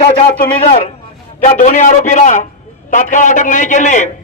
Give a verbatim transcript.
तुम्ही जर त्या दोन्ही आरोपीला तात्काळ अटक नाही केली